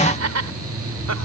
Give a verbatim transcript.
(no speech)